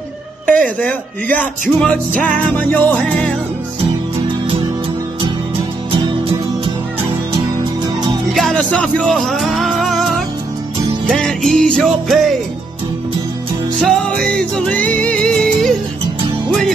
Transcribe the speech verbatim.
Hey there, you got too much time on your hands. You gotta soften your heart, can't ease your pain so easily.